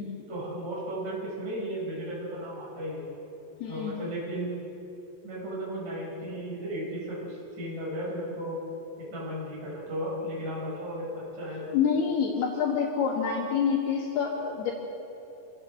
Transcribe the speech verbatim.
तो most of the इसमें ये वेजिटेबल का नाम आता ही नहीं है। अ, हम्म। वैसे लेकिन मेरे को मतलब वो नाइन्टी से एटी से कुछ सीन लग रहा है, मेरे को इतना मन नहीं कर रहा, तो लेकिन आप बताओ अगर अच्छा है तो। नहीं मतलब देखो नाइनटीन एटीज़ का